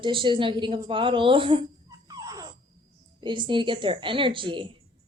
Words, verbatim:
dishes, no heating up a bottle. They just need to get their energy.